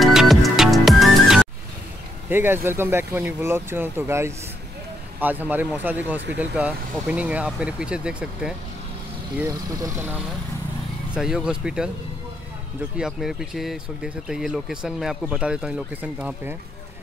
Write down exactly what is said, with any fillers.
Hey guys, welcome back to my new vlog channel. तो guys, आज हमारे मौसादिक hospital का ओपनिंग है। आप मेरे पीछे देख सकते हैं, ये हॉस्पिटल का नाम है सहयोग हॉस्पिटल, जो कि आप मेरे पीछे इस वक्त देख सकते हैं। ये लोकेशन मैं आपको बता देता हूँ, लोकेशन कहाँ पे है।